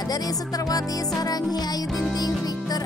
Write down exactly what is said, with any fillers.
Dari Seterwati Saranghi Ayu Tinting Victor